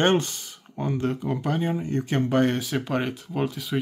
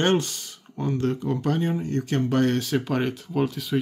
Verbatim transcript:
else on the companion, you can buy a separate voltage switch